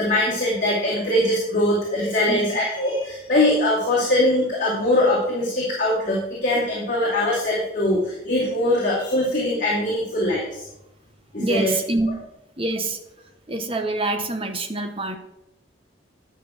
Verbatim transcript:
the mindset that encourages growth, resilience, and hope. By uh, fostering a more optimistic outlook, we can empower ourselves to lead more uh, fulfilling and meaningful lives. Is there Yes, anything? in, yes, yes. I will add some additional point.